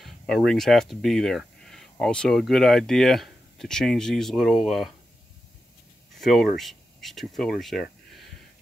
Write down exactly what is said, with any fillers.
our rings have to be there. Also a good idea to change these little uh, filters. There's two filters there.